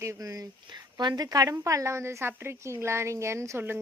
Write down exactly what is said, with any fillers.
இப்போ வந்து கடும்பால்லாம் வந்து சாப்பிட்ருக்கீங்களா நீங்கன்னு சொல்லுங்கள்.